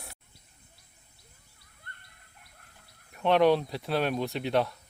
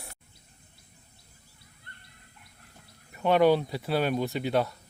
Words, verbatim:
평화로운 베트남의 모습이다.